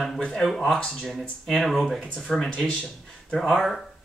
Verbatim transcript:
Without oxygen, it's anaerobic, it's a fermentation. There are